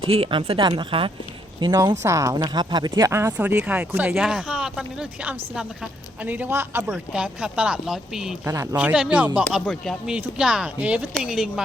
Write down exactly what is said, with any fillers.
ที่อัมสเตอร์ดัมนะคะมีน้องสาวนะคะพาไปเที่ยวอาสวัสดีค่ะคุณยาย่าสวัสดีค่ะตอนนี้เราอยู่ที่อัมสเตอร์ดัมนะคะอันนี้เรียกว่าอัลเบิร์ตแกปค่ะตลาดร้อยปีตลาดร้อยปีที่ไหนไม่ออกบอกอัลเบิร์ตแกปมีทุกอย่าง everything ลิงมา